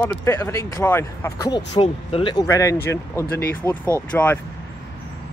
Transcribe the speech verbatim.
On a bit of an incline, I've come up from the Little Red Engine underneath Woodthorpe Drive.